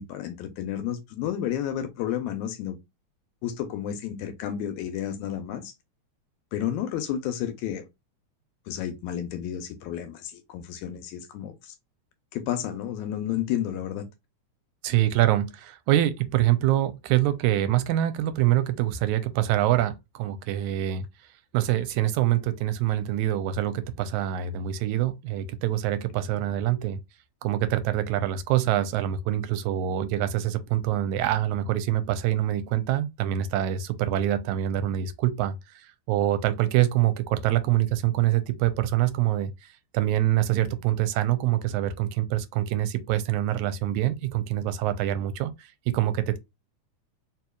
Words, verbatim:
para entretenernos, pues no debería de haber problema, ¿no? Sino justo como ese intercambio de ideas nada más, pero no, resulta ser que, pues, hay malentendidos y problemas y confusiones, y es como, pues, ¿qué pasa, no? O sea, no no entiendo, la verdad. Sí, claro. Oye, y por ejemplo, ¿qué es lo que más que nada, qué es lo primero que te gustaría que pasara ahora? Como que, no sé, si en este momento tienes un malentendido o es algo que te pasa, eh, de muy seguido, eh, ¿qué te gustaría que pase ahora en adelante? Como que tratar de aclarar las cosas, a lo mejor incluso llegaste hasta ese punto donde, ah, a lo mejor y sí me pasé y no me di cuenta, también está, es súper válida también dar una disculpa. O tal cual quieres como que cortar la comunicación con ese tipo de personas, como de también hasta cierto punto es sano como que saber con quién pers con quiénes sí puedes tener una relación bien y con quiénes vas a batallar mucho, y como que te